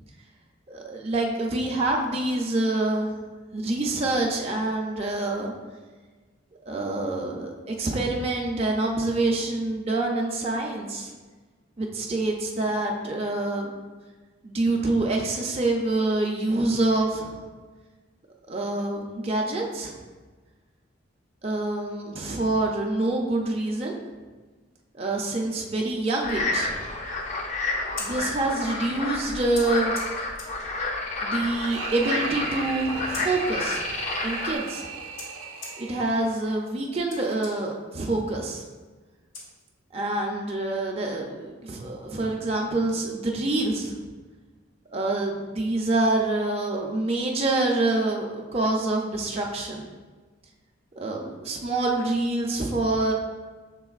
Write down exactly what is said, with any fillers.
Like we have these uh, research and uh, uh, experiment and observation done in science, which states that uh, due to excessive uh, use of uh, gadgets um, for no good reason uh, since very young age, this has reduced uh, the ability to focus in kids. It has uh, weakened uh, focus, and uh, the, f- for example, s- the reels. Uh, these are uh, major uh, cause of destruction. Uh, small reels for